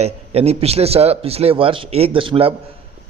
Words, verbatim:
यानी पिछले साल पिछले वर्ष एक दशमलव